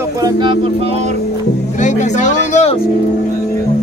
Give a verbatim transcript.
Por acá, por favor. treinta segundos.